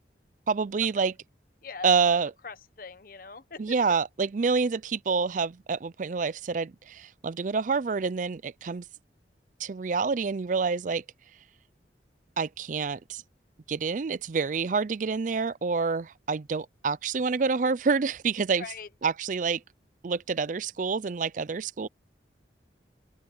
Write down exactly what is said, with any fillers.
Probably, like, Yeah, it's a uh crust thing, you know? yeah, like, millions of people have, at one point in their life, said, "I'd love to go to Harvard," and then it comes to reality, and you realize, like I can't get in, it's very hard to get in there, or I don't actually wanna go to Harvard because I've Right. actually, like, looked at other schools and like other school